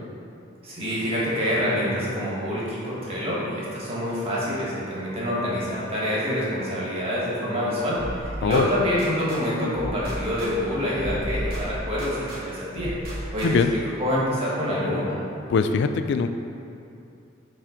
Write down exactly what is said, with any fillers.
Sí, fíjate que hay herramientas como Google Keep o Trello y estas son muy fáciles y permiten organizar tareas y responsabilidades de forma visual. Y luego Oh, también un documento compartido de Google ayuda a que llevar recuerdos sin que pese a ti. Oye, muy ¿te bien. explico cómo empezar con alguno? Pues fíjate que no